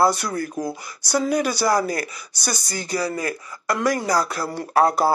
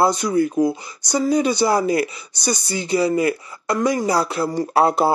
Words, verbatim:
အာစုတွေကိုစနစ်တကျနဲ့စစ်စည်းကမ်းနဲ့အမိန့်နာခံမှုအားကော